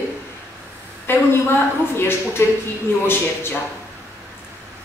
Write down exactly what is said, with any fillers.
pełniła również uczynki miłosierdzia.